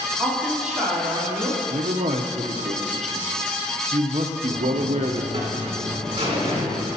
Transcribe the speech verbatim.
child. Never mind, City Boy. You must be well aware that